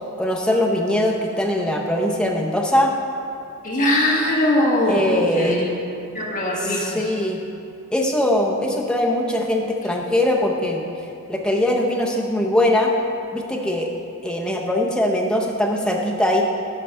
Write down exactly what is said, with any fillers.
conocer los viñedos que están en la provincia de Mendoza. ¡Claro! Eh, Quiero probar vino. sí, eso, eso trae mucha gente extranjera porque la calidad de los vinos es muy buena. Viste que en la provincia de Mendoza está muy cerquita ahí